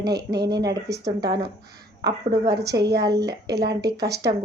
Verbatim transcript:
నేనే నడిపిస్తుంటాను. అప్పుడు వారు చేయాలి ఎలాంటి కష్టం